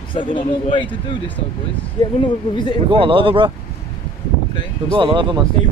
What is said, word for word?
There's another way to do this though, boys. Yeah, we're not, we're visiting. We'll go all over, bro. Okay. We'll go all over, man.